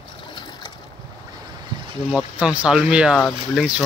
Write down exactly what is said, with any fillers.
ఇది మొత్తం Salmiya buildings